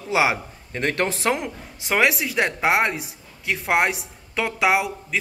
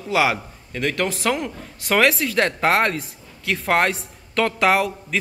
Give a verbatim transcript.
lado, entendeu? Então são, são esses detalhes que faz total diferença.